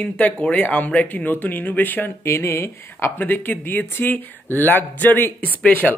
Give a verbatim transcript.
চিন্তা করে আমরা একটি নতুন ইনোভেশন এনে আপনাদেরকে দিয়েছি লাক্সারি স্পেশাল